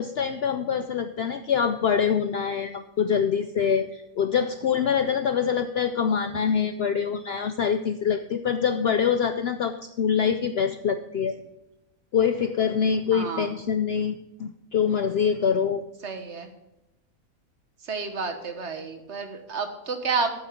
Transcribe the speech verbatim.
उस टाइम पे हमको ऐसा लगता है ना कि अब बड़े होना है हमको जल्दी से। वो जब स्कूल में रहते हैं ना तब ऐसा लगता है कमाना है, बड़े होना है और सारी चीजें लगती है, पर जब बड़े हो जाते हैं ना तब स्कूल लाइफ ही बेस्ट लगती है। कोई फिक्र नहीं, कोई हाँ टेंशन नहीं, जो मर्जी है करो। सही है। सही बात है भाई, पर अब तो क्या, अब